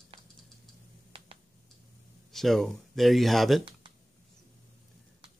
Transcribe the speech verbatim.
So there you have it.